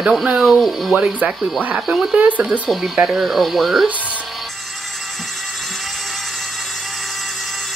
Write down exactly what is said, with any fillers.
I don't know what exactly will happen with this, if this will be better or worse.